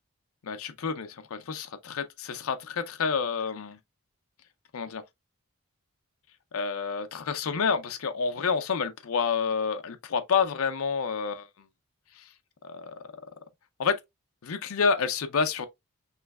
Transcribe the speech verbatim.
Bah, tu peux, mais c'est encore une fois, ce sera très t ce sera très, très, hem, comment dire? Heu, très sommaire parce qu'en vrai, en somme, elle pourra, heu, elle pourra pas vraiment, hem, heu, en fait, vu que l'I A, elle se base sur